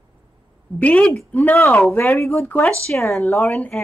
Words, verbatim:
Big? No. Very good question, Lauren